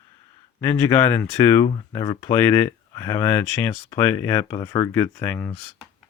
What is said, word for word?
Ninja Gaiden two, never played it. I haven't had a chance to play it yet, but I've heard good things.